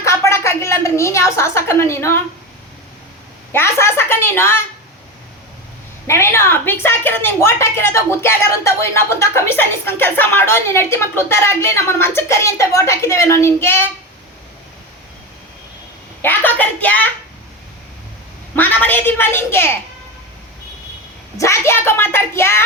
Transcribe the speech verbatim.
ಕಾಪಾಡಕ್ಕಾಗಿಲ್ಲ ಅಂದ್ರೆ ನೀನು ಯಾವ ಶಾಸಕನ? ನೀನು ಯಾವ ಶಾಸಕ? ನೀನು ನಾವೇನು ಭಿಕ್ಷೆ ಹಾಕಿರೋದು, ನಿಂಗೆ ಓಟ್ ಹಾಕಿರೋದು ಗುತ್ತಿಗೆ ಆಗಾರಂತವು, ಇನ್ನೊಬ್ಬಂತ ಕಮಿಷನ್ ಇಸ್ಕೊಂಡು ಕೆಲಸ ಮಾಡೋ, ನೀನು ಹೆಂಡತಿ ಮಕ್ಳು ಉದ್ದಾರ ಆಗಲಿ, ನಮ್ಮನ್ನು ಮಂಚಕ್ಕೆ ಕರಿ ಅಂತ ಓಟ್ ಹಾಕಿದ್ದೇವೇನೋ ನಿನಗೆ? ಯಾಕೋ ಕರಿತ್ಯಾ? ಮಾನ ಮರ್ಯಾದಿಲ್ವಾ ನಿನಗೆ? ಜಾತಿ ಯಾಕೋ ಮಾತಾಡ್ತೀಯಾ?